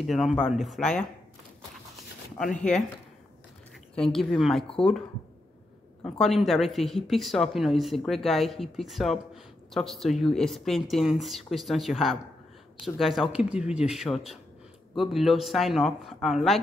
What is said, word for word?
the number on the flyer. On here, you can give him my code. You can call him directly. He picks up, you know, he's a great guy. He picks up, talks to you, explain things, questions you have. So guys, I'll keep this video short. Go below, sign up, and like